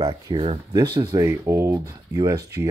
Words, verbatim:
back here. This is a old U S G